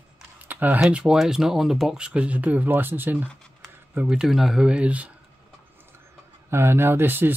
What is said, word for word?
Uh, hence why it's not on the box, because it's to do with licensing, but we do know who it is. Uh, now this is